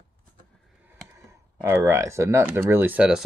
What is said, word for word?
All right, so nothing to really set us